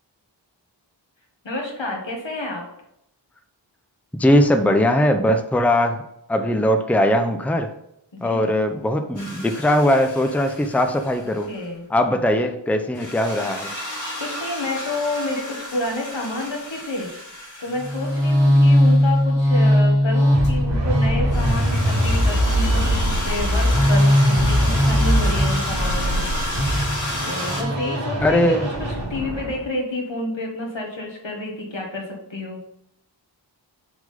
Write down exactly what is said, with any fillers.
नमस्कार, कैसे हैं आप? जी सब बढ़िया है। बस थोड़ा अभी लौट के आया हूँ घर। जी। और बहुत बिखरा हुआ है, सोच रहा हूँ इसकी साफ सफाई करूँ। ओके। आप बताइए कैसी हैं, क्या हो रहा है। कुछ नहीं, मैं तो मेरे कुछ पुराने सामान रखे थे, तो मैं सोच रही हूँ कि उनका कुछ अ, करूँ कि उनको नए सामान में तब्दील कर दूँ, उनको कुछ उस पे वर्क करूँ क्योंकि इतनी ठंड हो रही है उन सामानों में। तो बस यही सोच रही अरे थी, कुछ कुछ टीवी पे देख रही थी, फोन पे अपना सर्च वर्च कर रही थी क्या कर सकती हूँ।